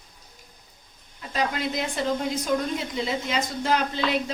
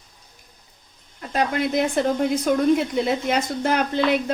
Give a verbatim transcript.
आता आपण इथे या सर्व भजी सोडून घेतलेल्या आहेत. या सुद्धा आपल्याला एकदम